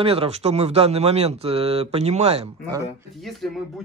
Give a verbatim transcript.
метров, что мы в данный момент э, понимаем. Ну, а? Да. Если мы будем